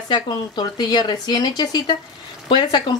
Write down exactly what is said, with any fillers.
sea con tortilla recién hechecita, puedes acompañar